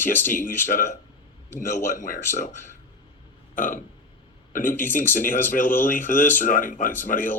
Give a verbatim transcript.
T S D. We just gotta know what and where. So, um, Anoop, do you think Sydney has availability for this, or do I need to find somebody else?